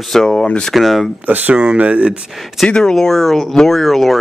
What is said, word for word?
So I'm just going to assume that it's it's either a lawyer, lawyer or lawyer.